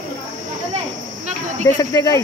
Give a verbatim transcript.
देख सकते हैं गाइस।